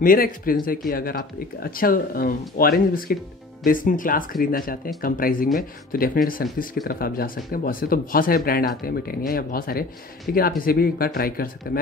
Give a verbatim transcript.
मेरा एक्सपीरियंस है कि अगर आप एक अच्छा orange biscuit best in class खरीदना चाहते हैं कम प्राइसिंग में, तो डेफिनेटली सनफीस्ट की तरफ आप जा सकते हैं। बहुत से तो बहुत सारे ब्रांड आते हैं ब्रिटानिया या बहुत सारे, लेकिन आप इसे भी एक बार ट्राई कर सकते हैं।